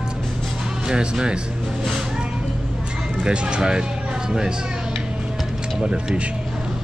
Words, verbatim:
Yeah, it's nice. You guys should try it. It's nice. How about the fish?